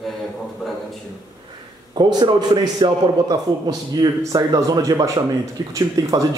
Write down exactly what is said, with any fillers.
é, contra o Bragantino. Qual será o diferencial para o Botafogo conseguir sair da zona de rebaixamento? O que, que o time tem que fazer